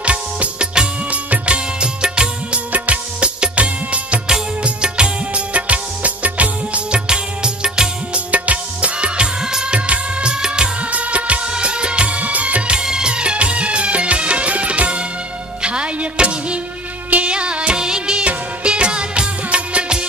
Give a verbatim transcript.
था यकीन के आएंगे